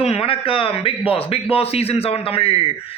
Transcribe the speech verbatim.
வணக்கம். Big pass big Boss season seven Tamil